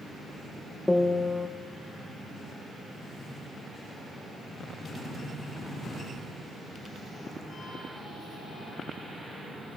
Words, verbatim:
(no speech)